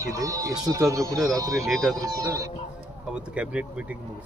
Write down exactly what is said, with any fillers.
ಇದೆ. ಎಷ್ಟೊತ್ತಾದರೂ ಕೂಡ ರಾತ್ರಿ ಲೇಟ್ ಆದರೂ ಕೂಡ ಅವತ್ತು ಕ್ಯಾಬಿನೆಟ್ ಮೀಟಿಂಗ್